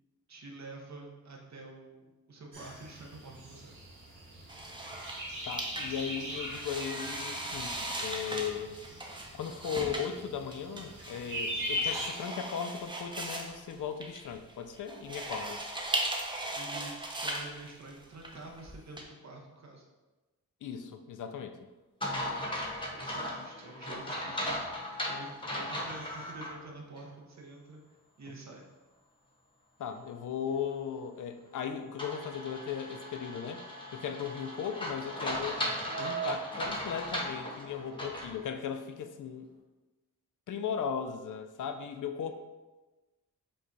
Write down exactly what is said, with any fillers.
te leva até o, o seu quarto e eles trancam a porta com você. Tá, e aí eu digo a ele assim, é, quando for oito da manhã, é, eu quero que você tranque a porta, quando for oito da manhã você volta e destranca, pode ser? E me acorda. E pra trancar você dentro do quarto, no caso. Isso, exatamente. É um jeito de ele trancando a porta quando você entra e ele sai. Tá, eu vou... É, aí o que eu vou fazer durante esse período, né? Eu quero dormir um pouco, mas eu quero limpar completamente minha roupa aqui. Eu quero que ela fique assim, primorosa, sabe? Meu corpo...